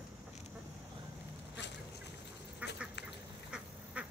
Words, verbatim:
(no speech)